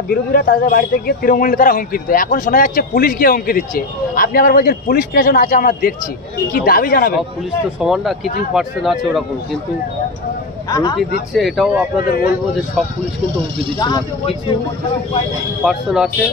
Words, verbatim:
বিরোধীরা তাদের বাড়িতে গিয়ে তৃণমূলে তারা হুমকি দিত, এখন শোনা যাচ্ছে পুলিশ গিয়ে হুমকি দিচ্ছে। আপনি আবার বলছেন পুলিশ প্রশাসন আছে আমরা দেখছি, কি দাবি জানাবেন? পুলিশ তো সমান না, কিছু পার্সেন্ট আছে ওরকম, কিন্তু হুমকি দিচ্ছে এটাও আপনাদের বলবো যে সব পুলিশ কিন্তু হুমকি দিচ্ছে না, কিছু পার্সেন্ট আছে